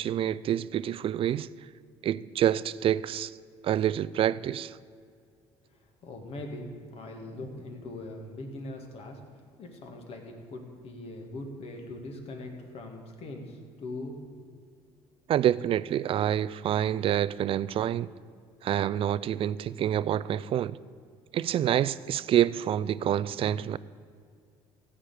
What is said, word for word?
She made this beautiful vase. It just takes a little practice. Oh, maybe I'll look into a beginner's class. It sounds like it could be a good way to disconnect from screens too. And definitely, I find that when I'm drawing, I am not even thinking about my phone. It's a nice escape from the constant.